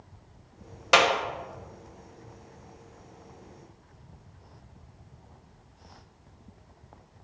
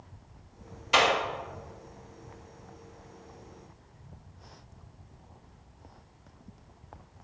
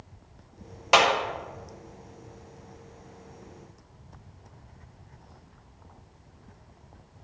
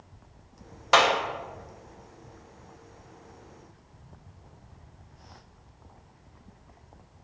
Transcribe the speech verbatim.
(no speech)